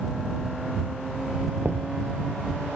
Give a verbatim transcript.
(no speech)